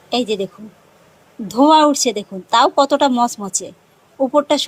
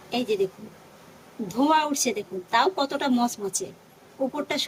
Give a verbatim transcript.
এই যে দেখুন ধোঁয়া উঠছে, দেখুন তাও কতটা মচমচে, উপরটা